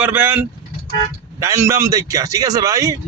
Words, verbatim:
করবেন ডাইন বাম দেখা, ঠিক আছে ভাই।